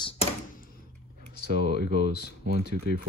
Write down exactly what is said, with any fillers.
So it goes one, two, three, four.